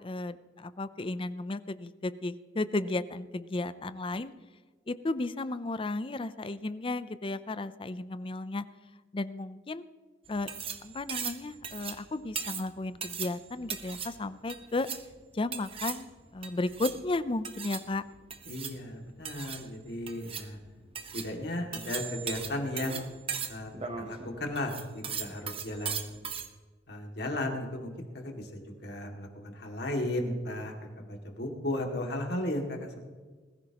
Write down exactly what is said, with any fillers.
eee, apa, keinginan ngemil ke gi ke gi ke kegiatan-kegiatan lain, itu bisa mengurangi rasa inginnya gitu ya Kak, rasa ingin ngemilnya. Dan mungkin, eee, apa namanya, eee, aku bisa ngelakuin kegiatan gitu ya Kak, sampai ke jam makan, eee, berikutnya mungkin ya Kak. Iya, benar. Jadi, ya setidaknya ada kegiatan yang, eee, Nggak Kakak maksa. lakukanlah, jadi nggak harus jalan, eee, jalan itu mungkin Kakak bisa juga melakukan hal lain, entah Kakak baca buku atau hal-hal yang Kakak suka.